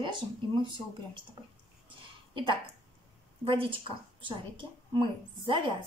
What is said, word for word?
Режем, и мы все уберем с тобой. Итак, водичка в шарике. Мы завязываем.